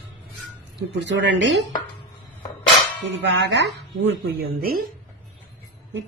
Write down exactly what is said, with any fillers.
ఇప్పుడు చూడండి ఇది బాగా ఊరిపోయి ఉంది.